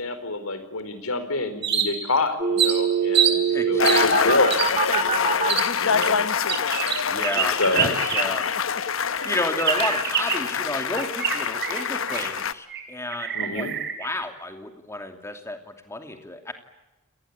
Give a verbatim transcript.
Example of like when you jump in, you can get caught, you know, and exactly. Yeah, so that's, uh, you know, there are a lot of hobbies. You know, I know people that are into things, and mm-hmm. I'm like, wow, I wouldn't want to invest that much money into it. I,